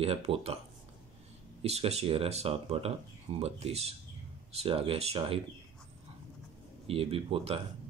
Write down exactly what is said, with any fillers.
यह है पोता, इसका शेयर है सात बटा बत्तीस। से आगे है शाहिद, ये भी पोता है।